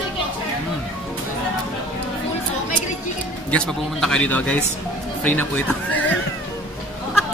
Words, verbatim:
Mm. Guys, pag pumunta kayo dito guys, free na po ito.